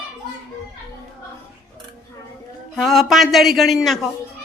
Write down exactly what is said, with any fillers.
હા પાંચ દાડી ગણીને નાખો.